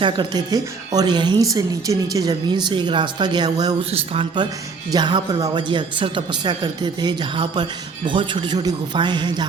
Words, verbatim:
करते थे और यहीं से नीचे नीचे ज़मीन से एक रास्ता गया हुआ है उस स्थान पर जहाँ पर बाबा जी अक्सर तपस्या करते थे, जहाँ पर बहुत छोटी छोटी गुफाएं हैं।